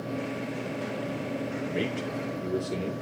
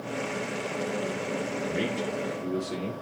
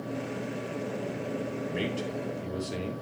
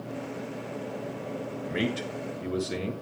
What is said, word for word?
Meat, you were saying?